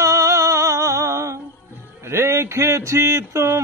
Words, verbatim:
রেখেছি তো